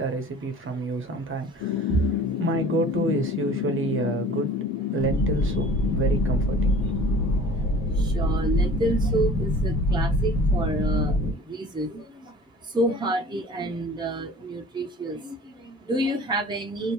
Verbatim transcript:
a recipe from you sometime. My go-to is usually a good lentil soup, very comforting. Sure, lentil soup is a classic for a reason. So hearty and uh, nutritious. Do you have any